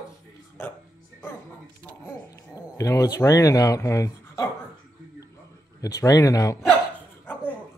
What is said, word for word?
You know, it's raining out, hon. It's raining out.